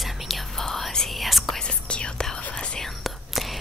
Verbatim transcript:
a minha voz e as coisas que eu tava fazendo.